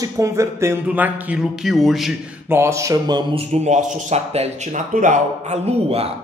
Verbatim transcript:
se convertendo naquilo que hoje nós chamamos do nosso satélite natural, a Lua.